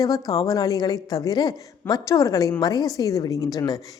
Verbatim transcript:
கிறிஸ்தவ காவலாளிகளை தவிர மற்றவர்களை மறைய செய்து விடுகின்றன.